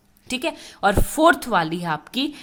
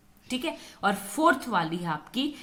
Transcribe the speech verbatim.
ठीक है। और फोर्थ वाली है आपकी